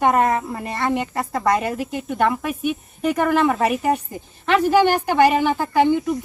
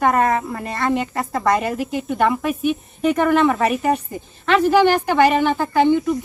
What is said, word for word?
তারা মানে আমি একটা আজকে ভাইরাল দেখে একটু দাম পাইছি, এই কারণে আমার বাড়িতে আসছে। আর যদি আমি আজকে ভাইরাল না থাকতাম, ইউটিউব